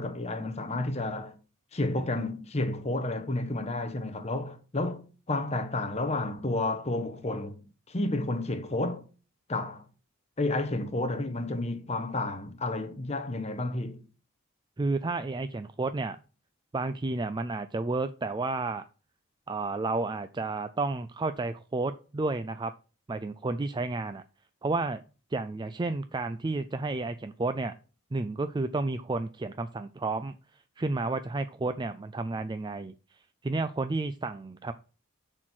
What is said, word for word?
กับ เอ ไอ มันสามารถที่จะเขียนโปรแกรมเขียนโค้ดอะไรพวกนี้ขึ้นมาได้ใช่ไหมครับแล้วแล้วความแตกต่างระหว่างตัวตัวบุคคลที่เป็นคนเขียนโค้ดกับ เอ ไอ เขียนโค้ดอะพี่มันจะมีความต่างอะไรยากยังไงบ้างพี่คือถ้า เอ ไอ เขียนโค้ดเนี่ยบางทีเนี่ยมันอาจจะเวิร์กแต่ว่าเอ่อเราอาจจะต้องเข้าใจโค้ดด้วยนะครับหมายถึงคนที่ใช้งานอ่ะเพราะว่าอย่างอย่างเช่นการที่จะให้ เอ ไอ เขียนโค้ดเนี่ยหนึ่งก็คือต้องมีคนเขียนคำสั่งพร้อมขึ้นมาว่าจะให้โค้ดเนี่ยมันทำงานยังไงทีเนี้ยคนที่สั่ง